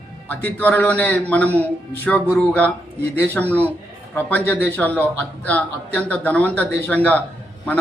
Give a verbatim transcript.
అతి త్వరలోనే మనము విశ్వగురువుగా ఈ దేశంలో ప్రపంచ దేశాల్లో అత్య అత్యంత ధనవంత దేశంగా